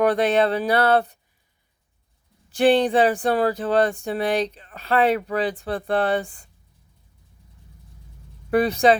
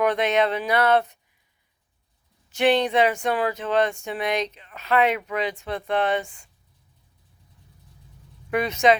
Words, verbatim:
or they have enough genes that are similar to us to make hybrids with us through sexual